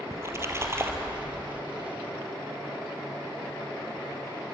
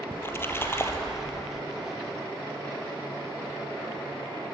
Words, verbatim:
(no speech)